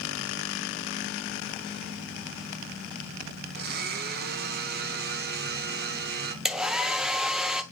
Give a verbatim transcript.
(no speech)